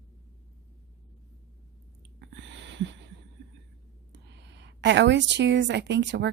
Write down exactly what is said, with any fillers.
I always choose, I think, to work